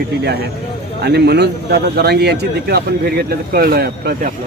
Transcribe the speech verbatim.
भेटलेली आहे आणि मनोज दादा जरांगे यांची देखील आपण भेट घेतल्याचं कळलं कळते आपलं